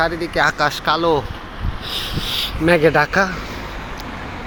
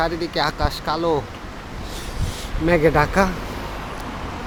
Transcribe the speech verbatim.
চারিদিকে আকাশ কালো মেঘে ঢাকা।